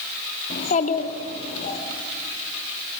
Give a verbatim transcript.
Shadow.